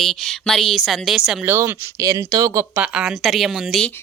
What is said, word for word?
మరి ఈ సందేశంలో ఎంతో గొప్ప ఆంతర్యం ఉంది.